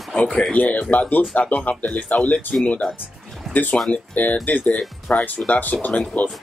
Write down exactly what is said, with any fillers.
Okay. Yeah, okay. But those I don't have the list. I will let you know that this one, uh, this is the price without shipment cost.